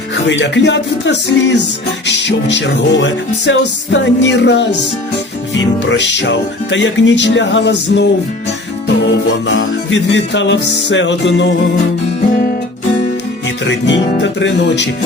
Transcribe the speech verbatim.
Хвиля клятв та сліз, що вчергове це останній раз. Він прощав, та як ніч лягала знов, то вона відлітала все одно. І три дні та три ночі